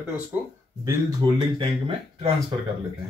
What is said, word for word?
उसको build holding tank में transfer कर लेते हैं।